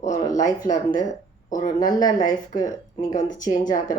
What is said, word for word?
ஒரு லைஃப்லேருந்து ஒரு நல்ல லைஃப்க்கு நீங்கள் வந்து சேஞ்ச் ஆகிற